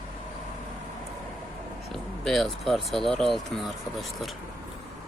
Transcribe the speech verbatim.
Şu beyaz parçalar altın arkadaşlar.